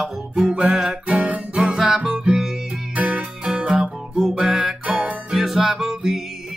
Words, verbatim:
I will go back home, cause I believe. I will go back home, yes I believe.